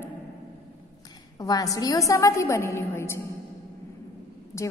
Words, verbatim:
વાંસળીઓ શામાંથી બનેલી હોય છે?